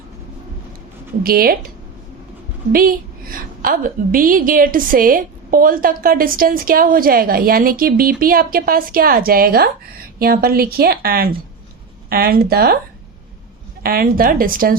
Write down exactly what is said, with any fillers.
Gate B. अब B gate से पोल तक का डिस्टेंस क्या हो जाएगा, यानी कि बीपी आपके पास क्या आ जाएगा, यहां पर लिखिए and and the end the distance